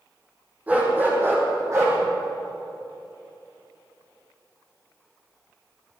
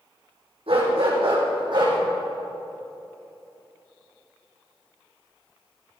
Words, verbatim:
(no speech)